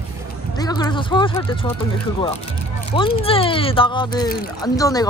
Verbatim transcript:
내가 그래서 서울 살 때 좋았던 게 그거야. 언제 나가든 안전해가